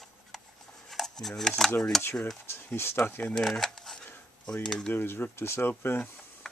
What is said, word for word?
You know, this is already tripped. He's stuck in there. All you gotta do is rip this open.